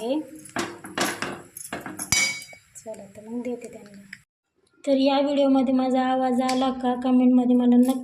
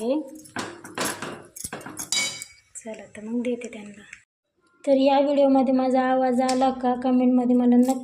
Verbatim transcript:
चला तर मग देते त्यांना. तर या व्हिडिओमध्ये माझा आवाज आला का कमेंटमध्ये मला नक्की